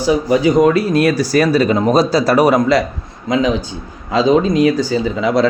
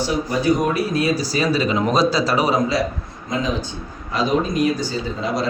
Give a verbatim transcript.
வஜுகோடி நியத்து சேர்ந்துருக்கணும். முகத்தை தடவுறம்ல மண்ணை வச்சு அதோடு நியத்து சேர்ந்துருக்கணும். அப்போ